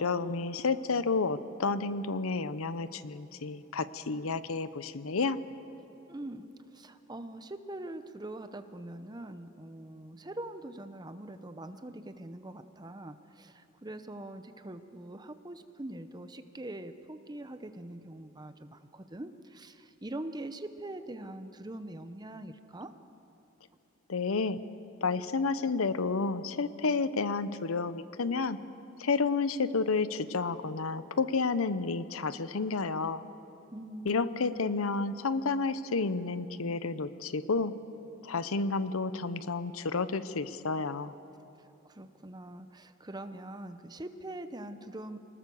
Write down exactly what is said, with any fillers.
두려움이 실제로 어떤 행동에 영향을 주는지 같이 이야기해 보실래요? 음. 어 실패를 두려워하다 보면은 어 새로운 도전을 아무래도 망설이게 되는 것 같아. 그래서 이제 결국 하고 싶은 일도 쉽게 포기하게 되는 경우가 좀 많거든. 이런 게 실패에 대한 두려움의 영향일까? 네, 말씀하신 대로 실패에 대한 두려움이 크면 새로운 시도를 주저하거나 포기하는 일이 자주 생겨요. 이렇게 음. 되면 성장할 수 있는 기회를 놓치고 자신감도 점점 줄어들 수 있어요. 그렇구나. 그러면 그 실패에 대한 두려움